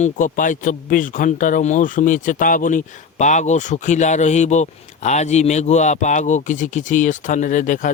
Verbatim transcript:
পায় চব্বিশ ঘণ্টার মৌসুমী চেতাবনী পাগ ও শুখিলা রহিব। আজি মেঘুয়া পাগ ও কিছু কিছু স্থানে দেখা